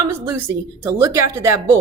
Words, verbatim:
promised Lucy to look after that boy.